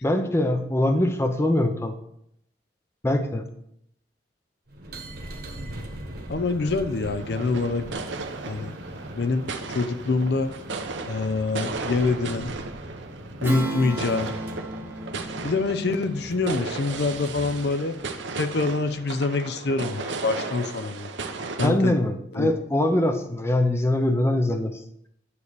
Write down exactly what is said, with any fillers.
Belki de olabilir, hatırlamıyorum tam. Belki de. Ama güzeldi ya genel olarak. Yani benim çocukluğumda eee yer edinen, unutmayacağım. Bir de ben şeyi de düşünüyorum ya, şimdilerde falan böyle tekrardan açıp izlemek istiyorum. Baştan sona. Ben de mi? Evet, olabilir aslında. Yani izlenebilir, neden izlenmez?